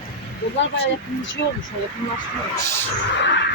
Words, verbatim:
Onlar bayağı yakınlaşıyor olmuş. Yakınlaşmıyor.